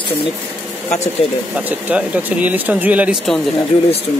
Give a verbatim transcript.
মানে কাঁচেরটা, এটা কাঁচেরটা, এটা হচ্ছে রিয়েল স্টোন, জুয়েলারি স্টোন, যেটা জুয়েলারি স্টোন।